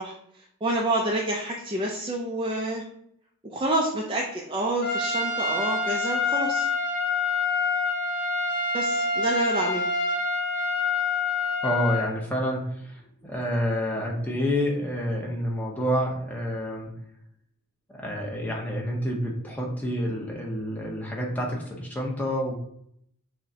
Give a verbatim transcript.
وأنا باقعد أراجع حاجتي بس و وخلاص باتأكد آه في الشنطة، آه كذا وخلاص. بس ده اللي أنا باعمله. آه، يعني فعلًا آآ قد إيه آآ إن الموضوع آمم آآ يعني إن أنتِ بتحطّي ال ال الحاجات بتاعتِك في الشنطة